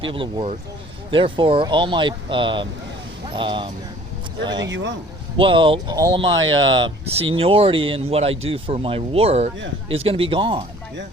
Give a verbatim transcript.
be able to work. Therefore, all my um, um, everything uh, you own. Well, all of my uh, seniority in what I do for my work yeah. is going to be gone. Yeah.